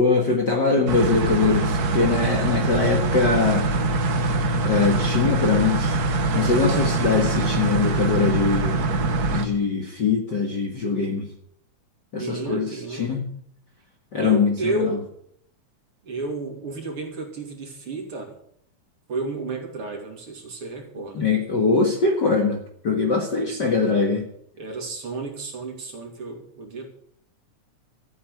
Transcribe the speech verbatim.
Eu frequentava Araruba as educadoras, porque né, naquela época é, tinha pra mim, não sei nas suas cidades se tinha educadora de, de fita, de videogame, essas tinha, coisas, tinha. tinha. Era eu, muito eu, legal. Eu, o videogame que eu tive de fita foi o Mega Drive, eu não sei se você recorda. Ou se recorda, joguei bastante Mega Drive. Era Sonic, Sonic, Sonic o, o dia